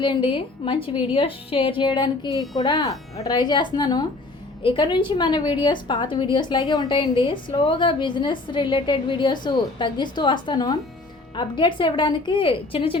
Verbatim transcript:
అండి మంచి videos share చేయడానికి కూడా ట్రై చేస్తున్నాను. ఇక నుంచి మన వీడియోస్ పాత వీడియోస్ లాగే ఉంటాయండి. స్లోగా బిజినెస్ రిలేటెడ్ వీడియోస్ తగ్గిస్తూ వస్తాను. అప్డేట్స్ ఇవ్వడానికి చిన్న చిన్న